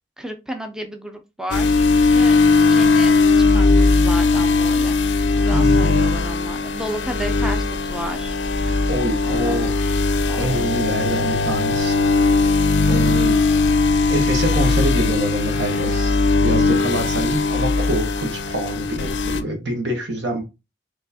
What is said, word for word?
Kırık Pena diye bir grup var. İşte yeni çıkan gruplardan böyle. Güzel söylüyorlar onlar da. Dolu Kadehi Ters Tut var. O, o en ünlülerden bir tanesi. Ee, Efes'e konsere geliyorlar onlar her yaz. Yaz yakalarsan ama korkunç pahalı bileti. Böyle bin beş yüzden